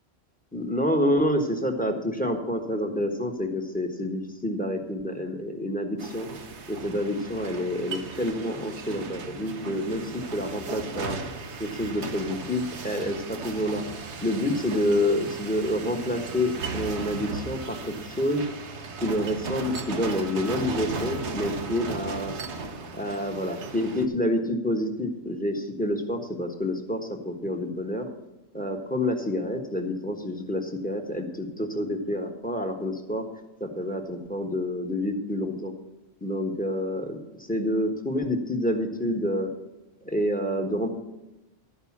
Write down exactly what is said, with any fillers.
Non, non, non, c'est ça, tu as touché un point très intéressant, c'est que c'est c'est difficile d'arrêter une, une- une addiction. Et cette addiction, elle est, elle est tellement ancrée dans ta vie que même si tu la remplaces par quelque chose de positif, elle, elle sera toujours là. Le but, c'est de, c'est de remplacer ton addiction par quelque chose qui le ressemble, qui donne les mêmes effets, mais qui est, à- à- voilà, qui est, qui est une habitude positive. J'ai cité le sport, c'est parce que le sport, ça procure du bonheur. Euh, comme la cigarette, la différence c'est juste que la cigarette, elle te t'autodétruit à la fois, alors que le sport, ça permet à ton corps de, de vivre plus longtemps. Donc, euh, c'est de trouver des petites habitudes euh, et euh, de rem-